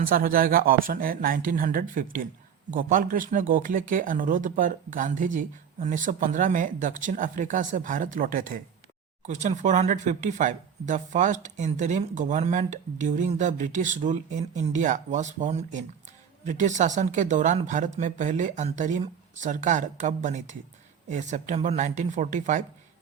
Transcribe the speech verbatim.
Answer हो जाएगा option A nineteen fifteen. Gopal Krishna Gokhale के अनुरोध पर गांधी जी उन्नीस सौ पंद्रह में दक्षिण अफ्रीका से भारत लौटे थे। Question four fifty five. The first interim government during the British rule in India was formed in. British शासन के दौरान भारत में पहले अंतरिम सरकार कब बनी थी? ए सितंबर नाइनटीन फोर्टी फाइव,